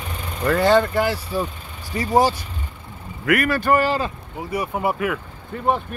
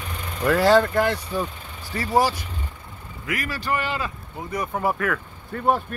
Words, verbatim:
There you have it, guys. So Steve Welch, Beaman Toyota. We'll do it from up here. Steve Welch.